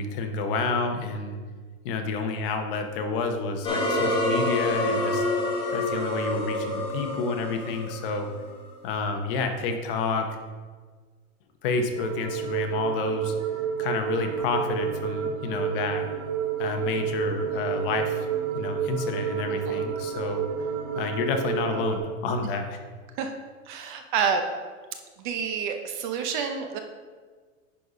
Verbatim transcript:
We couldn't go out, and you know the only outlet there was was like social media, and just that's the only way you were reaching the people and everything. So um, yeah, TikTok, Facebook, Instagram, all those kind of really profited from you know that uh, major uh, life you know incident and everything. So uh, you're definitely not alone on that. uh, the solution